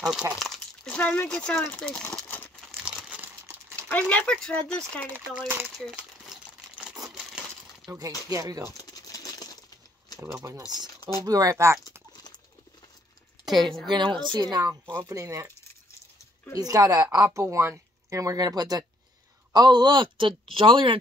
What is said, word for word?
Okay. Spider-Man gets out of place. I've never tried this kind of Jolly Ranchers. Okay, yeah, here you go. I will open this. We'll be right back. Okay, you're gonna open see it now. We're opening it. He's got an apple one, and we're gonna put the. Oh look, the Jolly Rancher